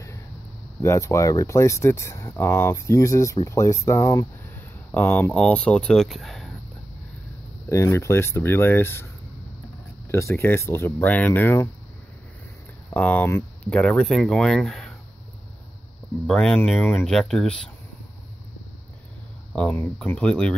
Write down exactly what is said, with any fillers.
That's why I replaced it. Uh, fuses, replaced them. Um, also took and replaced the relays, just in case. Those are brand new. Um, got everything going. Brand new injectors. Um, completely